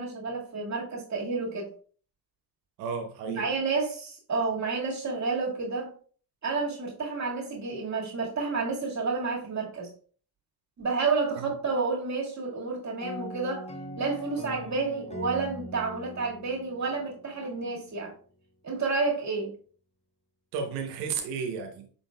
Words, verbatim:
أنا شغالة في مركز تأهيل وكده. آه، حقيقي. معايا ناس آه، ومعايا ناس شغالة وكده. أنا مش مرتاحة مع الناس الج مش مرتاحة مع الناس اللي شغالة معايا في المركز. باحاول أتخطى وأقول ماشي والأمور تمام وكده، لا الفلوس عاجباني ولا التعاملات عاجباني ولا مرتاحة للناس يعني. أنت رأيك إيه؟ طب من حيث إيه يعني؟